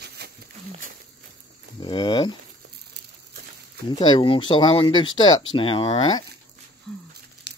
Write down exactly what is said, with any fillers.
Good. Okay, we're going to show how we can do steps now, all right?